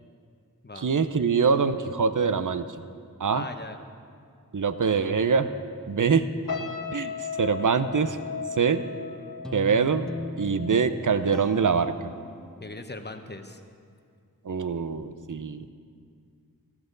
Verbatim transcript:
Va. ¿Quién escribió Don Quijote de la Mancha? Ah, A. ya. Lope de Vega. B. Cervantes. C. Quevedo. Y D. Calderón de la Barca. Miguel de Cervantes. Uh, sí.